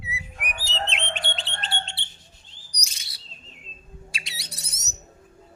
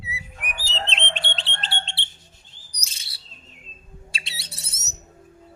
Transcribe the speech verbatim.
(no speech)